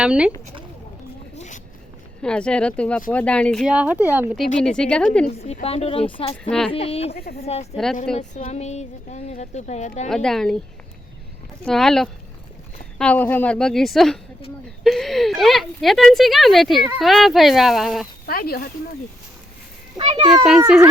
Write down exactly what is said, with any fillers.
આમને હા છે રતુ બાપુ અદાણી જે આ હતી આમ ટીવી ની જગ્યા હતી ને શ્રી પાંડુરંગ શાસ્ત્રીજી રતુ સ્વામી રતુભાઈ અદાણી અદાણી તો હાલો આવો છે અમારો બગીચો એ હેતનસી ક્યાં બેઠી વાહ ભાઈ વાહ વાહ વાહ પાડ્યો હતી મોહી હેતનસી